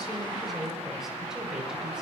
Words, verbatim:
Sim, fazer o teste. Deixa eu ver.